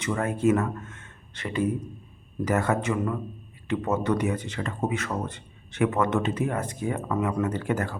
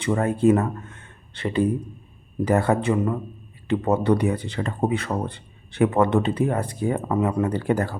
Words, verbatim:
চোরাই কি না সেটি দেখার জন্য একটি পদ্ধতি আছে, সেটা খুবই সহজ। সেই পদ্ধতিটি আজকে আমি আপনাদেরকে দেখাবো।